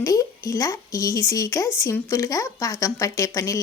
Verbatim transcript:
ఇలా ఈజీగా సింపుల్గా పాకం పట్టే పని